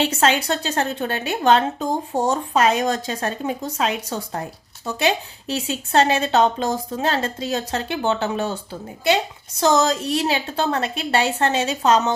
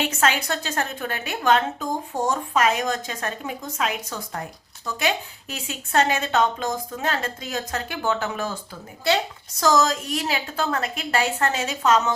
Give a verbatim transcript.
మీకు సైడ్స్ వచ్చేసరికి చూడండి వన్ టూ ఫోర్ ఫైవ్ వచ్చేసరికి మీకు సైడ్స్ వస్తాయి. ఓకే, ఈ సిక్స్ అనేది టాప్లో వస్తుంది అండ్ త్రీ వచ్చేసరికి బాటంలో వస్తుంది. ఓకే, సో ఈ నెట్తో మనకి డైస్ అనేది ఫామ్